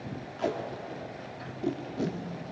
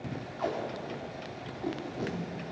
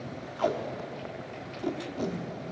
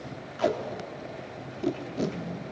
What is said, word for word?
(no speech)